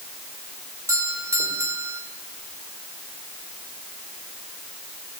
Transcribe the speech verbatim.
(no speech)